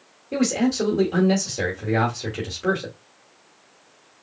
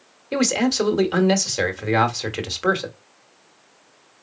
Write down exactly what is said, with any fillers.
It was absolutely unnecessary for the officer to disperse it.